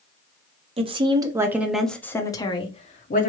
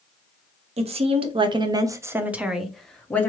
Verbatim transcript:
It seemed like an immense cemetery, whether